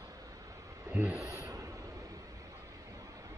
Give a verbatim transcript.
Hmm.